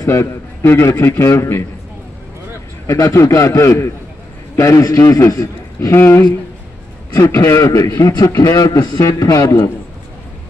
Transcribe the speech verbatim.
Said, you're going to take care of me. And that's what God did. That is Jesus. He took care of it. He took care of the sin problem.